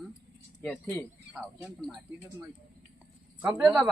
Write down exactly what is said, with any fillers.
જેથી આવશે તો માટી તો મળી કમ્પ્લીટ બાબા